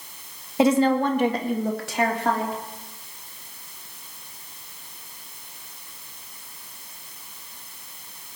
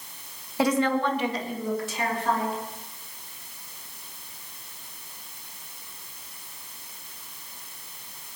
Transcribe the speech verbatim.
It is no wonder that you look terrified.